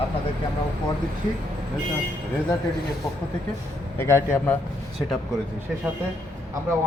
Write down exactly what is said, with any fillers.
আপনাদেরকে আমরা উপহার দিচ্ছি রেজা ট্রেডিংয়ের পক্ষ থেকে এই গাড়িটি আমরা সেট আপ করেছি। সেই সাথে আমরা